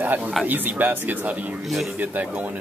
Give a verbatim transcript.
Easy baskets, how do you, how do you get that going?